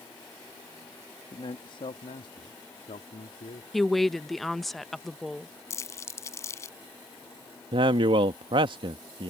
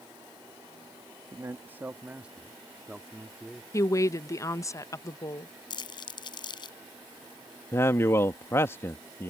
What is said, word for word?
It meant self-mastery, self-renunciation. He awaited the onset of the bull. Samuel Prescott, he